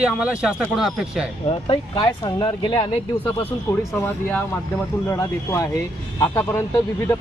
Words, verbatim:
आम्हाला शासनाकडून अपेक्षा आहे. ताई काय सांगणार, गेल्या अनेक दिवसापासून कोळी समाज या माध्यमातून लढा देतो आहे, आतापर्यंत विविध